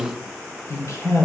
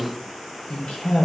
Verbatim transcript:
You cannot